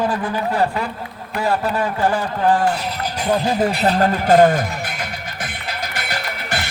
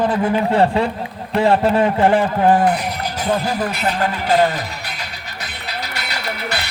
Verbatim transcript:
विनंती असेल की आपण त्याला ट्रॉफी देऊन सन्मानित करावे.